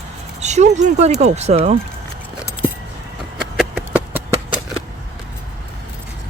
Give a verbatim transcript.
쉬운 분갈이가 없어요.